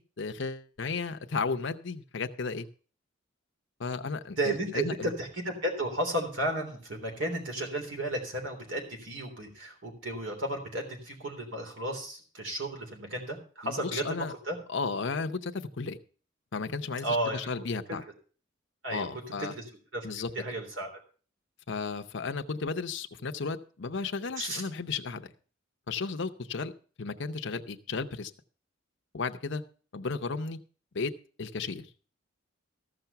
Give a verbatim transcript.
خدمة اجتماعية، تعاون مادي، حاجات كده إيه، فأنا أن ده اللي أنت اللي ساعتها أنت ال بتحكيه ده بجد وحصل فعلًا في مكان أنت شغال فيه بقى لك سنة وبتأدّي فيه وب وبت ويعتبر بتقدّم فيه كل الإخلاص في الشغل في المكان ده، حصل بُص بجد أنا الموقف ده؟ آه، يعني أنا كنت ساعتها في الكلية، فما كانش معايا لسه آه، شهادة يعني أشتغل كنت بيها بتاعتي. بتدرس، أيوه آه، كنت ف بتدرس وكده فكانت بالضبط دي حاجة كده. بتساعدك. ف فأنا كنت بادرس وفي نفس الوقت بابقى شغال عشان أنا ما باحبش القعدة يعني، فالشخص دوّة كنت شغال في المكان ده شغال إيه، شغال باريستا، وبعد كده ربنا كرمني بقيت الكاشير.